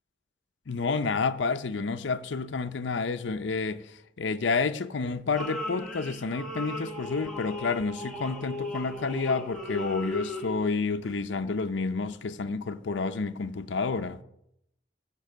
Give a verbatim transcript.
No, nada, parce, yo no sé absolutamente nada de eso. Eh, eh, ya he hecho como un par de podcasts, están ahí pendientes por subir, pero claro, no estoy contento con la calidad porque obvio estoy utilizando los mismos que están incorporados en mi computadora.